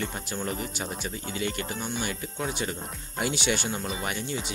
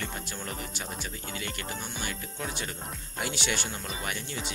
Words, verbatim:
പച്ചമുളക് ചതച്ചത് ഇതിലേക്കിട്ട് നന്നായിട്ട് കുഴച്ചെടുക്കണം. അതിനുശേഷം നമ്മൾ വരഞ്ഞു വെച്ച്